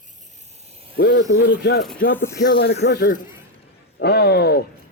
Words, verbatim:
Will with the little jump, jump with the Carolina Crusher. Oh,